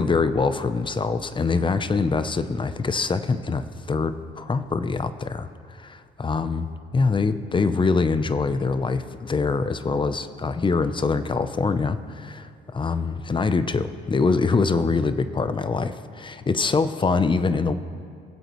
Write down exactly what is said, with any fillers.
very well for themselves, and they've actually invested in, I think, a second and a third property out there. Um, yeah, they, they really enjoy their life there as well as uh, here in Southern California, um, and I do too. It was, it was a really big part of my life. It's so fun, even in the